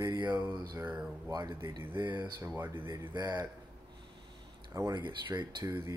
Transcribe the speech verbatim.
videos, or why did they do this, or why did they do that. I want to get straight to the